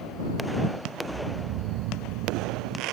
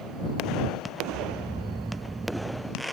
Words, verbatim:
(no speech)